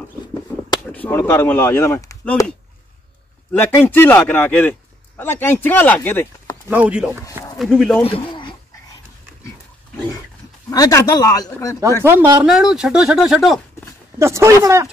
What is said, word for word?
ਹੁਣ ਕਰ ਮਲਾ ਜਾਂਦਾ ਮੈਂ ਲਓ ਜੀ ਲੈ ਕੈਂਚੀ ਲਾ ਕਰਾ ਕੇ ਇਹਦੇ ਪਹਿਲਾਂ ਕੈਂਚੀਆਂ ਲੱਗ ਗਏ ਤੇ ਲਓ ਜੀ ਲਓ ਇਹਨੂੰ ਵੀ ਲਾਉਣ ਦਿਓ ਮੈਂ ਕਰਦਾ ਲਾਜ ਦੱਸੋ ਮਾਰਨਾ ਇਹਨੂੰ ਛੱਡੋ ਛੱਡੋ ਛੱਡੋ ਦੱਸੋ ਹੀ ਬੜਾ